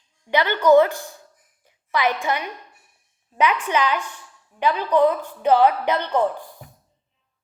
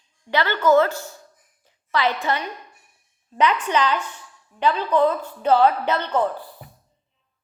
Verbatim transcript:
double quotes, Python, backslash, double quotes, dot, double quotes.